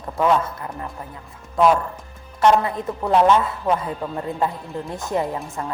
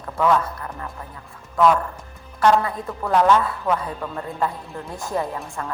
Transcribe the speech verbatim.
ke bawah karena banyak faktor. Karena itu pula lah, wahai pemerintah Indonesia yang sangat